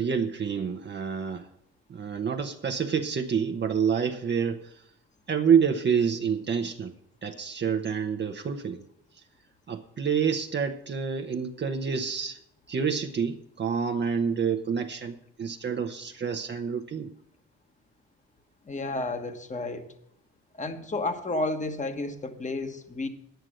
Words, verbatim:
Real dream, uh, uh, not a specific city, but a life where every day feels intentional, textured, and uh, fulfilling. A place that uh, encourages curiosity, calm, and uh, connection instead of stress and routine. Yeah, that's right. And so after all this, I guess the place we